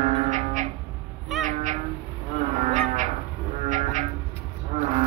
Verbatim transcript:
(no speech)